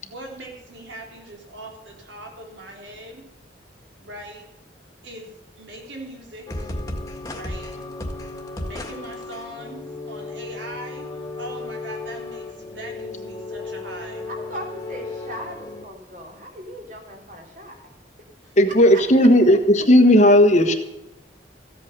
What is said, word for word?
what makes me happy just off the top of my head, right, is making music, right, making my songs on A I. Oh my God, that makes, that gives me such a high. I thought you said Shy was supposed to go. How did you jump in front of Shy? Excuse me, excuse me, Hailey, if